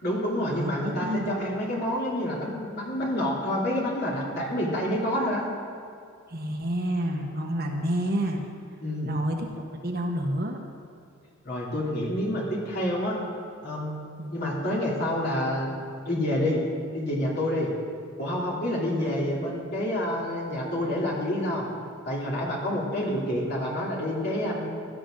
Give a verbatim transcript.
Đúng, đúng rồi, nhưng mà người ta sẽ cho ăn mấy cái món giống như là bánh bánh bánh ngọt thôi, mấy cái bánh mà đặc sản miền Tây mới có thôi á. À, ngon lành nè. Ừm. Rồi tiếp tục mình đi đâu nữa? Rồi tôi nghĩ nếu mà tiếp theo á, ờm, nhưng mà tới ngày sau là đi về đi, đi về nhà tôi đi. Ủa không không, ý là đi về bên cái ờ, nhà tôi để làm gì biết sao không? Tại hồi nãy bà có một cái điều kiện là bà nói là đi cái